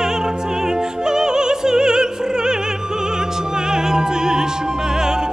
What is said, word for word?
(no speech)